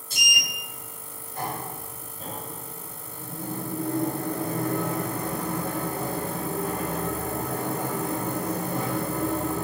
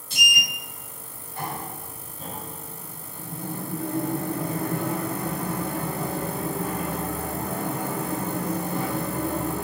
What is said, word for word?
(no speech)